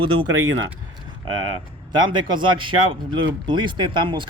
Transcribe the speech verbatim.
буде Україна. Там, де козак ща блисне, там Москва.